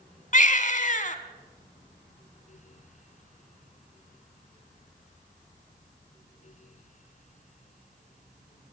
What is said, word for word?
(no speech)